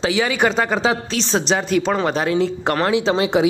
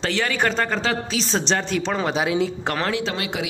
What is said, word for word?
તૈયારી કરતાં કરતાં ત્રીસ હજારથી પણ વધારેની કમાણી તમે કરી